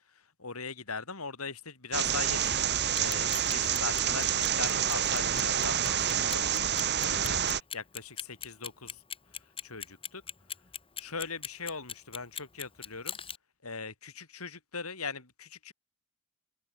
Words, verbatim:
Oraya giderdim. Orada işte biraz daha yetişkin arkadaşlar yaklaşık sekiz dokuz çocuktuk. Şöyle bir şey olmuştu, ben çok iyi hatırlıyorum. Ee, küçük çocukları, yani küçük